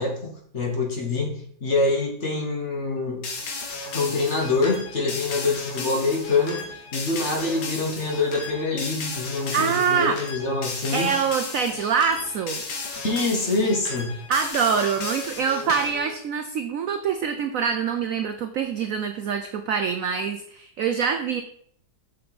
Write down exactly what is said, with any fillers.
Apple, na Apple T V, e aí tem um treinador, que ele é treinador de futebol americano, e do nada ele vira um treinador da Premier League, um ah, de televisão assim. É o Ted Lasso? Isso, isso. Adoro, muito. Eu parei, acho que na segunda ou terceira temporada, não me lembro, eu tô perdida no episódio que eu parei, mas eu já vi